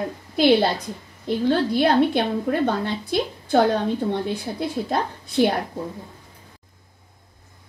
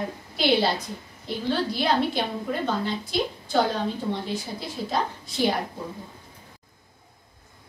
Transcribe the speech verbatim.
তেল আছে, এগুলো দিয়ে আমি কেমন করে বানাচ্ছি চলো আমি তোমাদের সাথে সেটা শেয়ার করব।